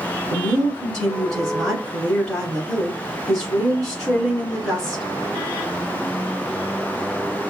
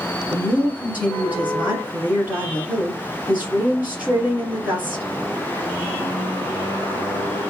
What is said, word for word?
The mule continued his mad career down the hill, his reins trailing in the gust.